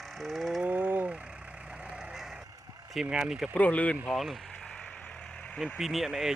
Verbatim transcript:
โอ้ทีมงานนี่กับโปรลื่นของหนึ่งเงินปีนี้นะเอง